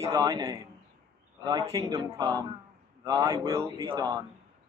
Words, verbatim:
thy name. Thy kingdom come, thy will be done,